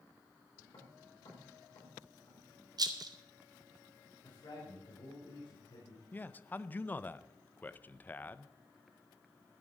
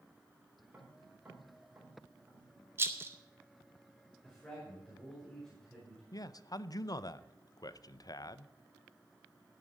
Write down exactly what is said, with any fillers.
Yes, how did you know that? Questioned Tad.